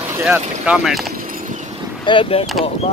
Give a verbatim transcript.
क्या कमेंट ए देखो।